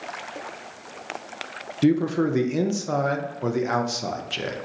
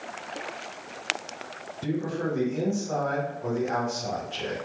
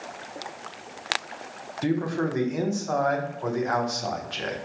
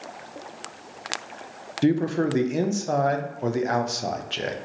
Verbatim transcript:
Do you prefer the inside or the outside, Jay?